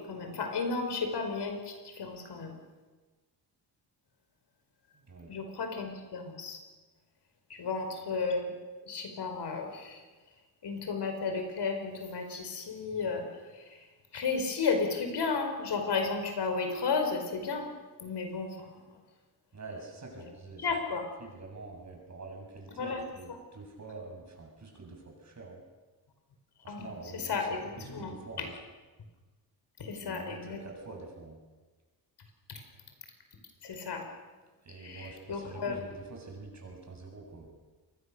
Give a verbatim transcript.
quand même. Enfin, énorme, je sais pas, mais il y a une petite différence quand même. Ouais. Je crois qu'il y a une différence. Tu vois, entre, euh, je sais pas moi, une tomate à Leclerc, une tomate ici. Euh... Après, ici, il y a des trucs bien. Hein. Genre, par exemple, tu vas à Waitrose, c'est bien. Mais bon, enfin. Ouais, c'est ça que je disais. Cher, quoi. Le prix, vraiment, ouais, pour avoir la même qualité, voilà, c'est ça. Deux fois, enfin, plus que deux fois plus cher. Hein. Franchement, c'est ça, exactement. C'est ça, exactement. Quatre fois, des fois. C'est ça. Et moi, je pense Donc, que euh... des fois, c'est limite, tu rajoutes un zéro, quoi.